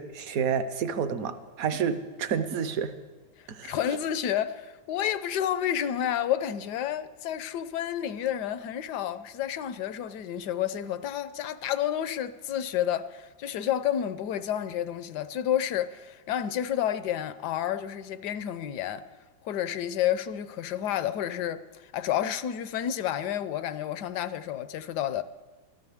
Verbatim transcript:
学 C code 吗？还是纯自学？纯自学，我也不知道为什么呀。我感觉在数分领域的人很少是在上学的时候就已经学过 C 口，大家大多都是自学的，就学校根本不会教你这些东西的，最多是让你接触到一点 R，就是一些编程语言，或者是一些数据可视化的，或者是啊，主要是数据分析吧。因为我感觉我上大学时候接触到的